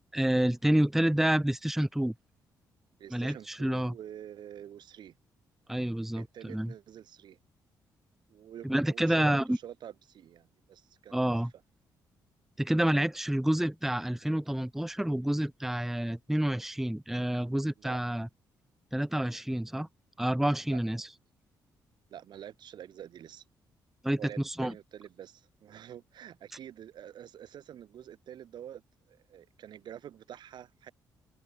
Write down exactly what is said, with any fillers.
آه التاني والتالت ده بلاي ستيشن اتنين. بلاي ما ستيشن لعبتش اللي هو. اتنين و تلاتة. ايوه بالظبط التالت تمام. نزل تلاتة، يبقى انت ومعظم كده. الشغلات على البي سي يعني، بس كان اه تحفة. انت كده ما لعبتش الجزء بتاع ألفين وتمنتاشر والجزء بتاع آه، اتنين وعشرين، آه الجزء لا بتاع تلاتة وعشرين صح؟ آه اربعة وعشرين لا انا اسف. لا ما لعبتش الأجزاء دي لسه. هو فايتك لعبت نص عمر. التاني والتالت بس. أكيد أس- أساسا الجزء التالت دوت كان الجرافيك بتاعها